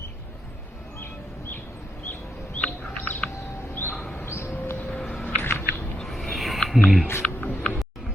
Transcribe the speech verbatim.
Hmm.